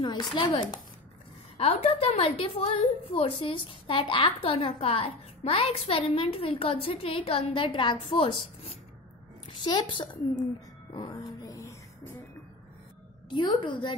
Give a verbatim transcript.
noise level. Out of the multiple forces that act on a car, my experiment will concentrate on the drag force. Shapes due to the